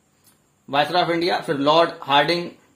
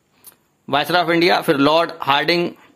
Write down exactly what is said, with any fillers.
viceroy of India, फिर Lord Hardinge